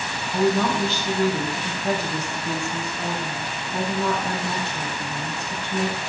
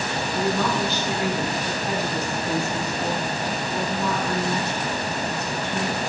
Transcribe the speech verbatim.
I would not wish to read it with the prejudice against these older, although not unnatural, and speech made